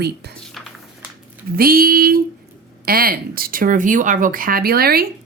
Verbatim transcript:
sleep. The end. To review our vocabulary,